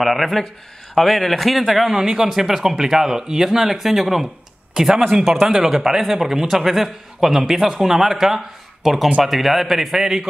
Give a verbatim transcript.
Para reflex, a ver, elegir entre Canon o Nikon siempre es complicado y es una elección, yo creo, quizá más importante de lo que parece, porque muchas veces cuando empiezas con una marca, por compatibilidad de periféricos,